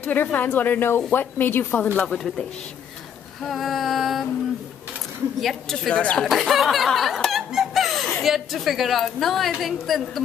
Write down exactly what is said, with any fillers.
Twitter fans want to know what made you fall in love with Ritesh. Um, yet to figure out. Yet to figure out. No, I think the, the